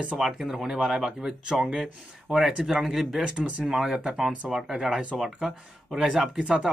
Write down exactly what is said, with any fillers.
सौ वाट के अंदर होने वाला है। बाकी भाई चौंगे और एचएफ चलाने के लिए बेस्ट मशीन माना जाता है पाँच सौ वाट अढ़ाई सौ वाट का। और गाइस आपके साथ